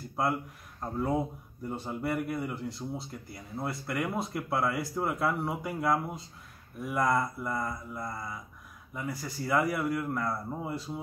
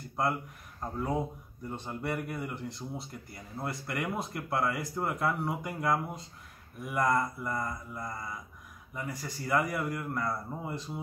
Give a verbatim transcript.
municipal habló de los albergues, de los insumos que tiene, ¿no? Esperemos que para este huracán no tengamos la, la, la, la necesidad de abrir nada, ¿no? Es un